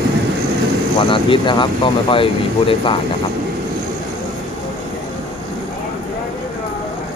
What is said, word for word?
วันอาทิตย์นะครับก็ไม่ค่อยมีผู้โดยสารนะครับ